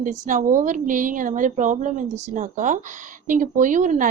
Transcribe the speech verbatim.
இருந்துச்சுன்னா, over bleeding அந்த மாதிரி ப்ராப்ளம் இருந்துச்சுனாக்கா நீங்கள் போய் ஒரு